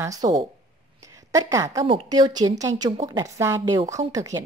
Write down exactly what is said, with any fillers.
xóa sổ. Tất cả các mục tiêu chiến tranh Trung Quốc đặt ra đều không thực hiện